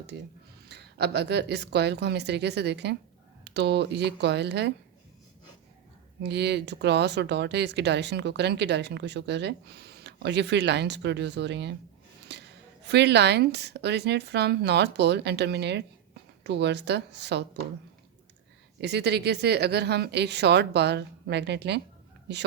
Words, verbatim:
होती है। अब अगर इस कॉइल को हम इस तरीके से देखें तो ये कॉइल है, ये जो क्रॉस और डॉट है इसकी डायरेक्शन को, करंट की डायरेक्शन को शो कर रहे हैं, और ये फील्ड लाइंस प्रोड्यूस हो रही हैं। Field lines originate from north pole and terminate towards the south pole. इसी तरीके से अगर हम एक शॉर्ट बार मैग्नेट लें, ये